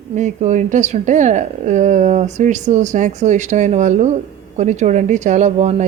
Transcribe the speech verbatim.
మీకు ఇంట్రెస్ట్ ఉంటే sweets snacks ఇష్టమైన వాళ్ళు కొని చూడండి, చాలా బాగున్నాయి.